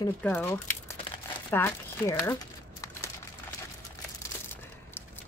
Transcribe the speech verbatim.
going to go back here.